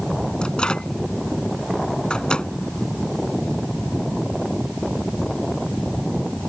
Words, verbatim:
(no speech)